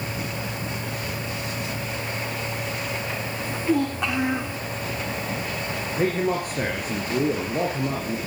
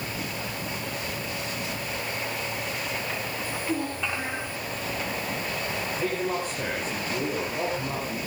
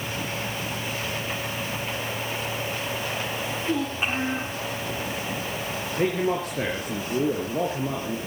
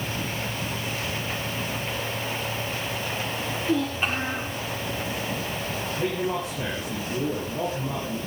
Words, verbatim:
Take him upstairs and we'll walk him up.